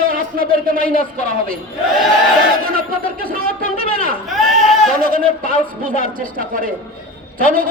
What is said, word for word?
আপনাদেরকে মাইনাস করা হবে, জনগণ আপনাদেরকে সমর্থন দেবে না। জনগণের পালস বোঝার চেষ্টা করে, জনগণ